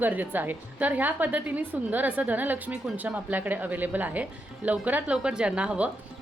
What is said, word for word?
गरजेचं आहे. तर ह्या पद्धतीने सुंदर असं धनलक्ष्मी कुंचम आपल्याकडे अवेलेबल आहे. लवकरात लवकर ज्यांना हवं